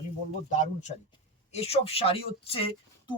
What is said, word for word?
আমি বলবো দারুণ শাড়ি। এসব শাড়ি হচ্ছে